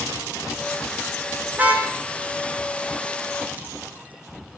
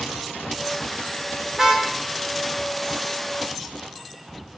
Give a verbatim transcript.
(no speech)